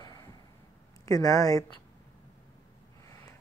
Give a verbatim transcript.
Good night.